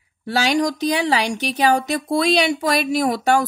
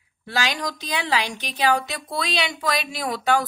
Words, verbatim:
line होती है, line के क्या होते हैं, कोई एंड पॉइंट नहीं होता